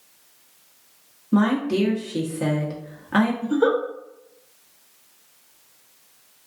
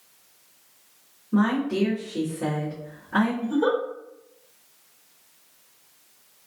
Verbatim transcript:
My dear, she said, I am